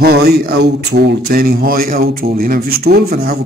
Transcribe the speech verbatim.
هاي او طول. تاني هاي او طول، هنا مفيش طول فانا هاخد